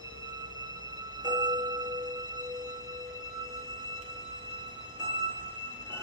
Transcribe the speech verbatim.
(no speech)